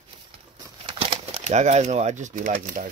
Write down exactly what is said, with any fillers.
Y'all guys know I just be liking dark